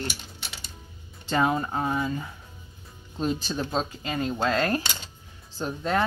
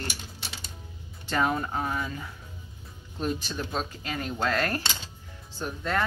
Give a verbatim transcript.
down on glued to the book anyway. So that